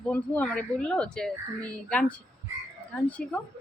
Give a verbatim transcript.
বন্ধু আমারে বললো যে তুমি গান শিখো গান শিখো